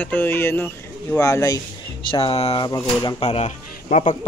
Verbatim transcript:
Ito yung ano, iwalay sa magulang para mapag